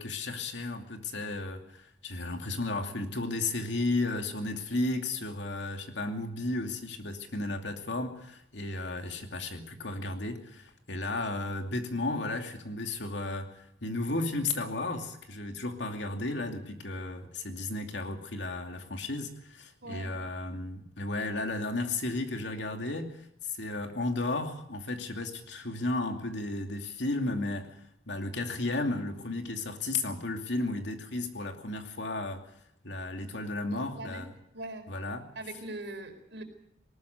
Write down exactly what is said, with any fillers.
que je cherchais un peu, tu sais, euh, j'avais l'impression d'avoir fait le tour des séries euh, sur Netflix, sur, euh, je sais pas, Mubi aussi, je sais pas si tu connais la plateforme, et euh, je sais pas, je savais plus quoi regarder. Et là, euh, bêtement, voilà, je suis tombé sur euh, les nouveaux films Star Wars, que je n'avais toujours pas regardé, là, depuis que c'est Disney qui a repris la, la franchise. Et, Ouais. euh, et ouais, là, la dernière série que j'ai regardée, c'est euh, Andor. En fait, je sais pas si tu te souviens un peu des, des films, mais bah, le quatrième, le premier qui est sorti, c'est un peu le film où ils détruisent pour la première fois euh, la- l'étoile de la La mort. planète. la- Ouais. Voilà. Avec le, le